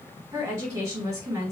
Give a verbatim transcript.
Her education was commenced